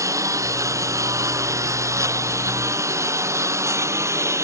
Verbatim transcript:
(no speech)